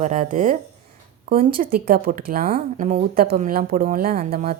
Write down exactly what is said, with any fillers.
வராது. கொஞ்சம் திக்காக போட்டுக்கலாம். நம்ம ஊத்தப்பம்லாம் போடுவோம்ல அந்த மாதிரி